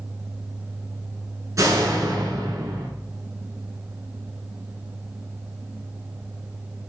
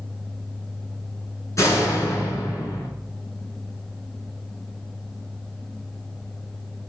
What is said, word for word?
(no speech)